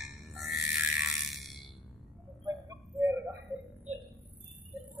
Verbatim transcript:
Mình